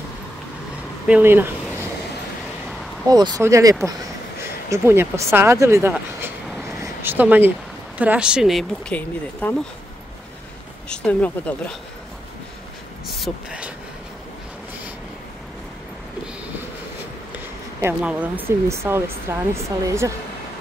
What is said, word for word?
milina. Ovo su ovdje lijepo žbunje posadili da što manje prašine i buke im ide tamo, što je mnogo dobro. Super. Evo malo da vam snimim sa ove strane, sa leđa.